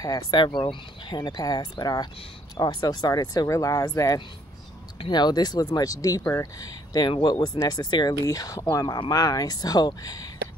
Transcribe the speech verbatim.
had several in the past, but I also started to realize that, you know, this was much deeper than what was necessarily on my mind. So